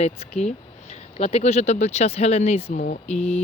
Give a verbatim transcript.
Dlatego, że to był czas helenizmu i